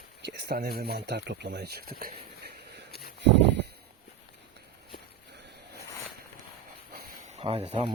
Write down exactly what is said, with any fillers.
Kestane ve mantar toplamaya çıktık. Adeta